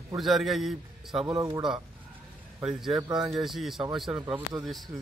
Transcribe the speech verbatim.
ఇప్పుడు జరిగే ఈ సభలో కూడా మరి జయప్రదం చేసి ఈ సమస్యలను ప్రభుత్వ దృష్టి